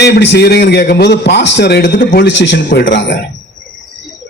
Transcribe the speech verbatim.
இப்படி செய்யறீங்கன்னு கேட்கும்போது பாஸ்டர் எடுத்துட்டு போலீஸ் ஸ்டேஷன் போயிடுறாங்க.